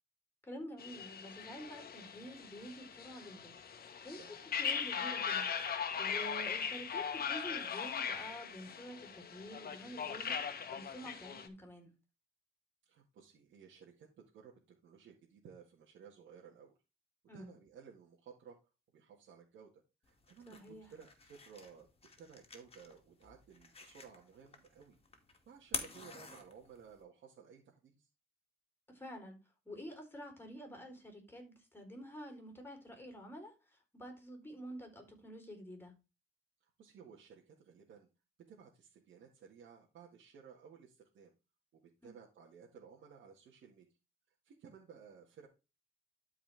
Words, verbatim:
كلام جميل، بس ساعات بقى التغيير بييجي بسرعة جدًا، زي التكنولوجيا دي وكده، والشركات بتوازن إزاي بقى بين سرعة التغيير I'd like to وأمان call a shout الداتا out to all my والسمعة people. بتاعتهم كمان؟ بصي، هي الشركات بتجرب التكنولوجيا الجديدة في مشاريع صغيرة الأول، وده بقى إمم، بيقلل المخاطرة وبيحافظ على الجودة. كمان وجود صحيح. فرق خبرة بتتابع الجودة وتعدل بسرعة مهم قوي مع الشفافية بقى مع العملاء لو حصل أي تحديث. فعلًا، وإيه أسرع طريقة بقى الشركات بتستخدمها لمتابعة رأي العملا بعد تطبيق منتج أو تكنولوجيا جديدة؟ بصي، هو الشركات غالبا بتبعت استبيانات سريعة بعد الشراء أو الاستخدام، إمم. وبتتابع تعليقات العملاء على السوشيال ميديا. في كمان بقى فرق